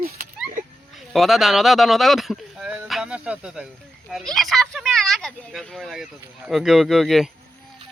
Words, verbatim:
ওটা দান ওটা দান ওটা দান জানাস তো থাকো আর এটা সব সময় আর আগা দিয়ে ওকে ওকে ওকে